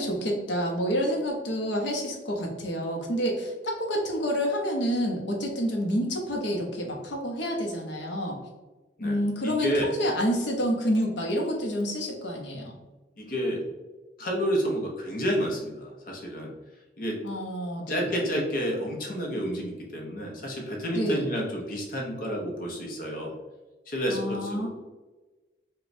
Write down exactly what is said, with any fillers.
좋겠다 뭐 이런 생각도 하실 것 같아요. 근데 탁구 같은 거를 하면은 어쨌든 좀 민첩하게 이렇게 막 하고 해야 되잖아요. 네. 음 그러면 이게 평소에 안 쓰던 근육 막 이런 것도 좀 쓰실 거 아니에요? 이게 칼로리 소모가 굉장히 많습니다 사실은. 이게 어 짧게 네. 짧게 엄청나게 움직이기 때문에 사실 네. 배드민턴이랑 좀 비슷한 과라고 볼 수 있어요 실내 스포츠. 아.